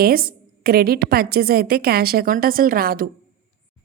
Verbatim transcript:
Yes credit purchase అయితే cash account అసలు రాదు.